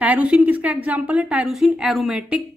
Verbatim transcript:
Tyrosine किसका example है? Tyrosine aromatic